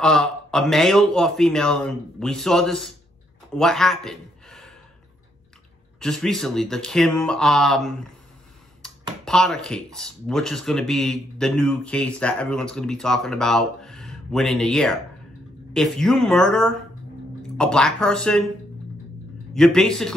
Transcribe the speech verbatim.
uh, a male or female, and we saw this, what happened just recently, the Kim um, Potter case, which is going to be the new case that everyone's going to be talking about within a year. If you murder a black person, you're basically